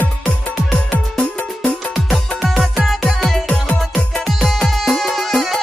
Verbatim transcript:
(no speech)